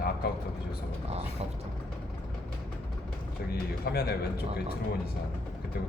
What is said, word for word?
아까부터 늦어서. 아 아까부터. 저기 화면에 왼쪽에 아, 드론 이상 그때부터